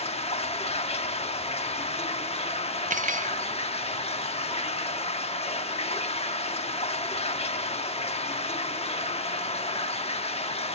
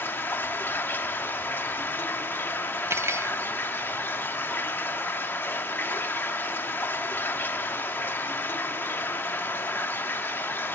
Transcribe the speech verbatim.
(no speech)